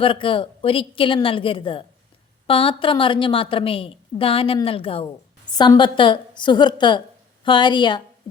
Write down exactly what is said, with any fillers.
ഇവർക്ക് ഒരിക്കലും നൽകരുത്. പാത്രമറിഞ്ഞു മാത്രമേ ദാനം നൽകാവൂ. സമ്പത്ത്, സുഹൃത്ത്, ഭാര്യ,